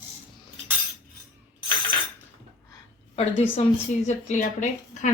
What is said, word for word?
અડધી ચમચી જેટલી આપણે ખાંડ